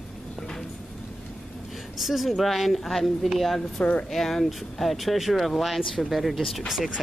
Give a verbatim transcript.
Susan Bryan, I'm videographer and uh, treasurer of Alliance for Better District six.